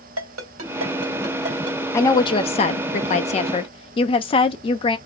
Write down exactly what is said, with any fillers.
"I know what you have said," replied Sandford. "You have said you grant